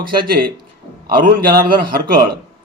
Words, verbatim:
पक्षाचे अरुण जनार्दन हरकळ